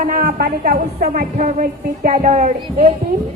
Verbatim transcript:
বালিকা উচ্চ মাধ্যমিক বিদ্যালয়ের এ টিম